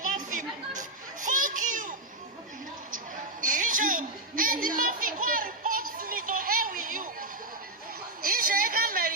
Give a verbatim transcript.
Muffin. Fuck you. Ijo, and the Muffin quite report to me. Go hell with you. Ijo,